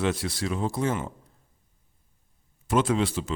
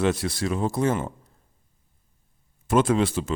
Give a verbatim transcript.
реалізації сірого клину. Проти виступив